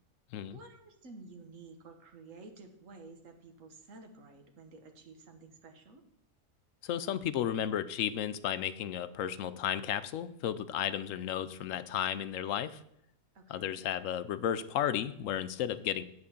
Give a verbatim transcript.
Hmm. What are some unique or creative ways that people celebrate when they achieve something special? So some people remember achievements by making a personal time capsule filled with items or notes from that time in their life. Okay. Others have a reverse party where instead of getting